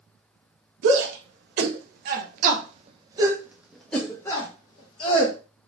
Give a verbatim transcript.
(no speech)